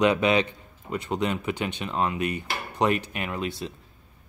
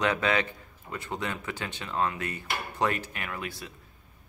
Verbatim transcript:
that back, which will then put tension on the plate and release it.